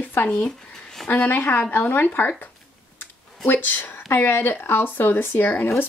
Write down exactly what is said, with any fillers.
funny. And then I have Eleanor and Park, which I read also this year, and it was